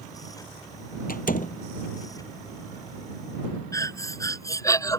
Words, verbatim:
(no speech)